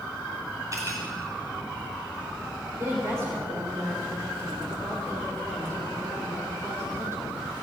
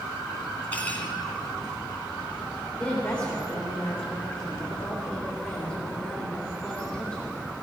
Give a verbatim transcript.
Did investment.